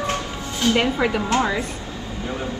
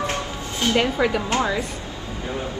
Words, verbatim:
And then for the Mars,